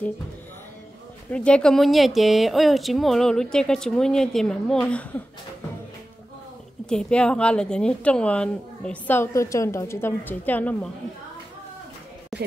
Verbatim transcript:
lúc chơi có mua nhà chị ôi chỉ mua luôn lúc chơi có chỉ mua nhà chị mà mua chị biết hoa là chị như trong rồi sau tôi cho đầu chị tâm chỉ cho nó mà